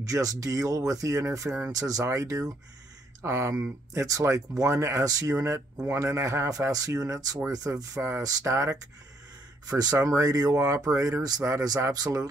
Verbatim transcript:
just deal with the interference as I do. Um, it's like one S unit, one and a half S units worth of uh, static. For some radio operators, that is absolutely